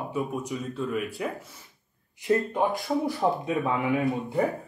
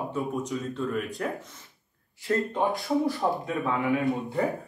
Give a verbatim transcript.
শব্দ প্রচলিত রয়েছে। সেই তৎসম শব্দের বানানের মধ্যে